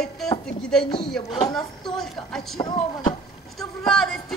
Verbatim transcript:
Тесты Гедония была настолько очарована, что в радости